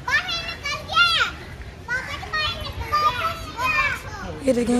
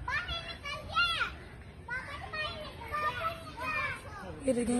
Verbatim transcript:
बाहर निकल गया, पापा बाहर निकल गया। ये देखें